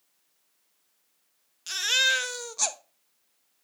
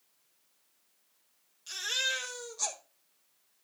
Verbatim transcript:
(no speech)